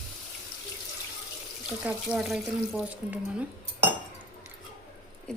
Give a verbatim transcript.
ఒక cup water అయితే నేను పోసుకుంటున్నాను.